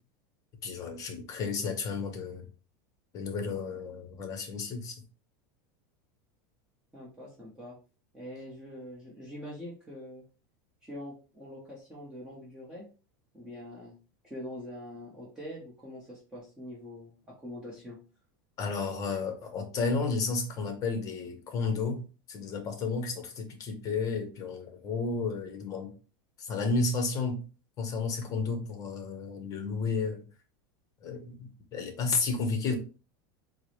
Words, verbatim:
Et puis, je, je me crée aussi naturellement de, de nouvelles euh, relations ici aussi. Sympa, sympa. Et je, je- j'imagine que tu es en, en location de longue durée ou bien tu es dans un hôtel ou comment ça se passe niveau accommodation? Alors, euh, en Thaïlande, ils ont ce qu'on appelle des condos. C'est des appartements qui sont tout équipés. Et puis, en gros, euh, ils demandent, enfin, l'administration concernant ces condos pour euh, le louer, euh, elle n'est pas si compliquée.